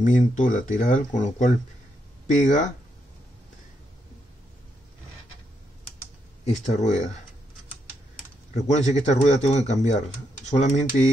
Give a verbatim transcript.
movimiento lateral, con lo cual pega esta rueda. Recuérdense que esta rueda tengo que cambiarla, solamente